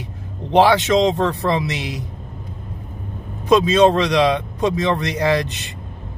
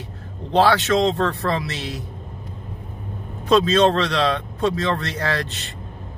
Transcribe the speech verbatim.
wash over from the, put me over the, put me over the edge